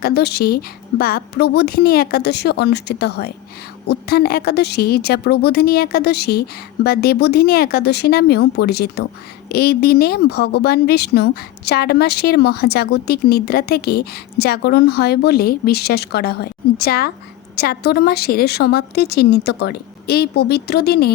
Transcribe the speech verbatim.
একাদশী বা প্রবোধিনী একাদশী অনুষ্ঠিত হয়। উত্থান একাদশী, যা প্রবোধিনী একাদশী বা দেবোধিনী একাদশী নামেও পরিচিত, এই দিনে ভগবান বিষ্ণু চার মাসের মহাজাগতিক নিদ্রা থেকে জাগরণ হয় বলে বিশ্বাস করা হয়, যা চাতুর্মাসের সমাপ্তি চিহ্নিত করে। এই পবিত্র দিনে